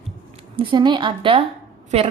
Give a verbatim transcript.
Di sini ada